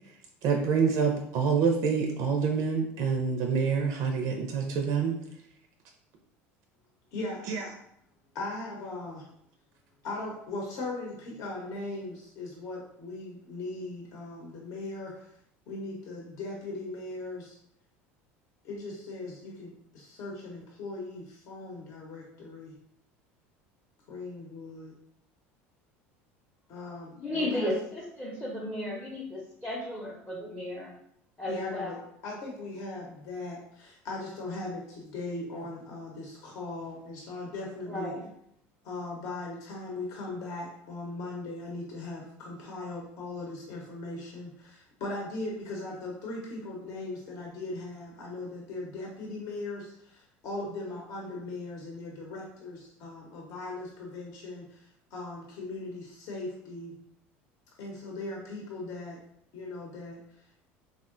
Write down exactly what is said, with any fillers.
That brings up all of the aldermen and the mayor, how to get in touch with them. Yeah, yeah. I have, uh, I don't, well, certain uh, names is what we need. Um, the mayor, we need the deputy mayors. It just says you can search an employee phone directory. Greenwood. Um, you need the assistant to the mayor. You need the scheduler for the mayor as yeah, well. I think we have that. I just don't have it today on uh, this call. And so I definitely, right. uh, by the time we come back on Monday, I need to have compiled all of this information. But I did, because of the three people names that I did have, I know that they're deputy mayors. All of them are under mayors, and they're directors um, of violence prevention, um, community safety. And so there are people that, you know, that